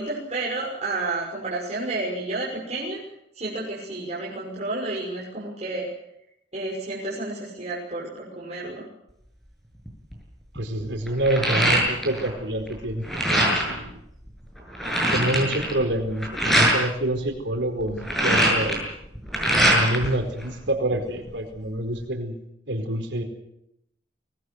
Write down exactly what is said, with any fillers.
Pero a comparación de mi yo de pequeña, siento que sí, ya me controlo y no es como que eh, siento esa necesidad por, por comerlo. Pues es una ventaja espectacular que tiene. Tengo mucho problema. Tengo que ir a un psicólogo, a un nutricionista para que, para que no me busque el, el dulce